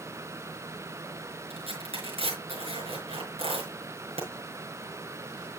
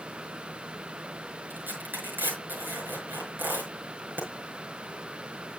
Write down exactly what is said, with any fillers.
(no speech)